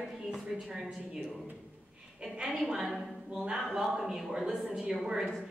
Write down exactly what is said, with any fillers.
peace return to you. If anyone will not welcome you or listen to your words,